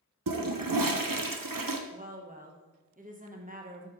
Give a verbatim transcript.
Well, well, it isn't a matter of